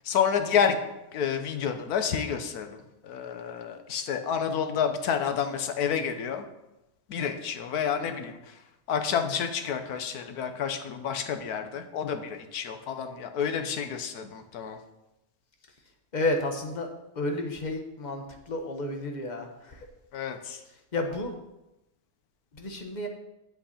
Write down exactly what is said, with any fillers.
Sonra diğer e, videoda da şeyi gösterdim. E, işte Anadolu'da bir tane adam mesela eve geliyor. Bira içiyor veya ne bileyim. Akşam dışarı çıkıyor arkadaşlarıyla, bir arkadaş grubu başka bir yerde. O da bira içiyor falan ya. Öyle bir şey gösterdim muhtemelen. Evet, aslında öyle bir şey mantıklı olabilir ya. Evet. Ya bu bir de şimdi